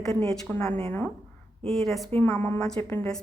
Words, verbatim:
దగ్గర నేర్చుకున్నాను నేను ఈ రెసిపీ. మా అమ్మమ్మ చెప్పిన రెసిపీ